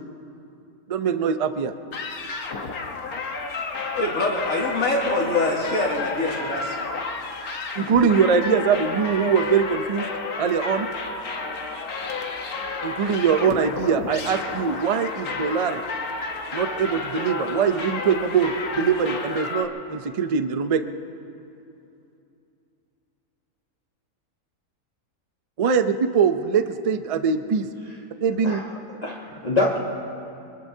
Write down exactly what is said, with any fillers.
Don't make noise up here. Hey brother, are you mad or you are sharing ideas with us? Including your ideas that you who were very confused earlier on. Including your own idea. I asked you, why is Dollar not able to deliver? Why is he capable of delivering and there's no insecurity in the Rumbek? Why are the people of Lake State, are they peace? Are they being... And that